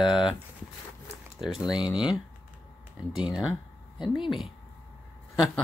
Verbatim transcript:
Uh, there's Lainey and Dina and Mimi.